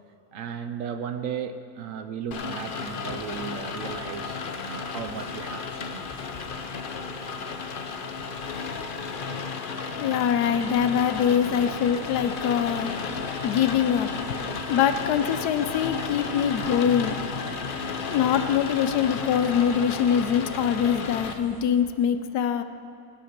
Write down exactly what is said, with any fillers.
And uh, one day uh, we look back and uh, we'll uh, realize uh, how much we have achieved. Yeah, right. There were days I felt like uh, giving up. But consistency keep me going. Not motivation because motivation isn't always there. Routines makes the